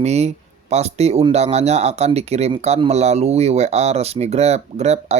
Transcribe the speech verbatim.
pasti undangannya akan dikirimkan melalui W A resmi Grab. Grab